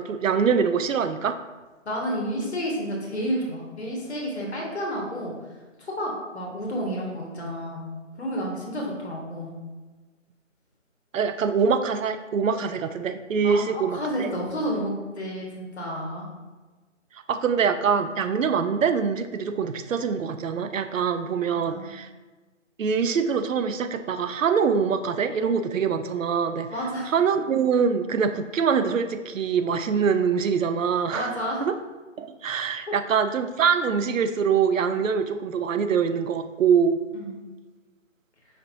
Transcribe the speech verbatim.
좀 양념 이런 거 싫어하니까? 나는 이 일식이 진짜 제일 좋아. 일식이 제일 깔끔하고 초밥 막 우동 이런 거 있잖아. 그런 게 난 진짜 좋더라고. 아, 약간 오마카세? 오마카세 같은데? 아 일식 오마카세 진짜 오마카세? 없어서 못 먹지 진짜. 아, 근데 약간 양념 안 된 음식들이 조금 더 비싸지는 것 같지 않아? 약간 보면 맞아. 일식으로 처음에 시작했다가 한우 오마카세? 이런 것도 되게 많잖아. 근데 맞아. 한우는 그냥 굽기만 해도 솔직히 맛있는 음식이잖아. 맞아. 약간 좀 싼 음식일수록 양념이 조금 더 많이 되어 있는 것 같고. 음.